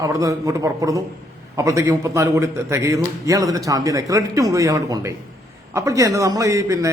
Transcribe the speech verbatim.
അവിടുന്ന് ഇങ്ങോട്ട് പുറപ്പെടുന്നു. അപ്പോഴത്തേക്ക് മുപ്പത്തിനാല് കോടി തികയുന്നു. ഇയാൾ അതിന്റെ ചാമ്പ്യനായി ക്രെഡിറ്റ് മുഴുവൻ ഇയാളോട് കൊണ്ടേ. അപ്പോഴേക്കും തന്നെ നമ്മളെ ഈ പിന്നെ